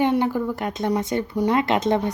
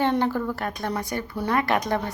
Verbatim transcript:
রান্না করব কাতলা মাছের ভুনা, কাতলা ভাজা।